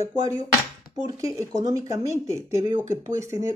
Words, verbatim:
Acuario, porque económicamente te veo que puedes tener